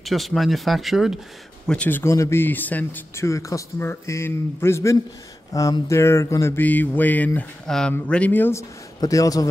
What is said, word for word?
just manufactured, which is going to be sent to a customer in Brisbane. Um, they're going to be weighing um, ready meals, but they also have